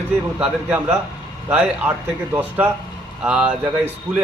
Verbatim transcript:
এবং তাদেরকে আমরা প্রায় আট থেকে দশটা জায়গায় স্কুলে